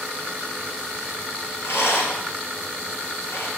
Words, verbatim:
(no speech)